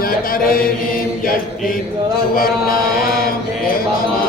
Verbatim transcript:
यतरेणीं यष्टिं सुवर्णां